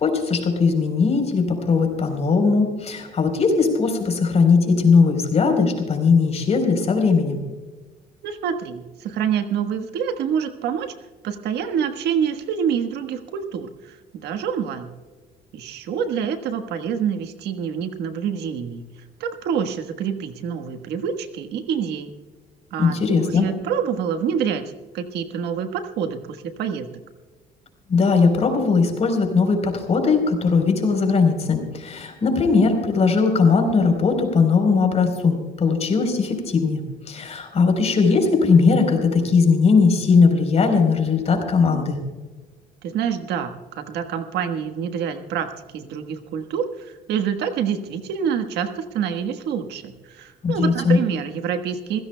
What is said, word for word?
хочется что-то изменить или попробовать по-новому. А вот есть ли способы сохранить эти новые взгляды, чтобы они не исчезли со временем? Ну смотри, сохранять новые взгляды может помочь постоянное общение с людьми из других культур, даже онлайн. Еще для этого полезно вести дневник наблюдений. Так проще закрепить новые привычки и идеи. А ты уже Интересно. пробовала внедрять какие-то новые подходы после поездок? Да, я пробовала использовать новые подходы, которые увидела за границей. Например, предложила командную работу по новому образцу. Получилось эффективнее. А вот еще есть ли примеры, когда такие изменения сильно влияли на результат команды? Ты знаешь, да, когда компании внедряли практики из других культур, результаты действительно часто становились лучше. Ну вот, Удивительно. например, европейские